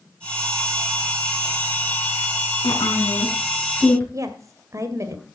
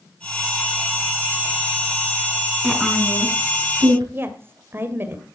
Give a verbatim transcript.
Uh, um, yes, I admit it.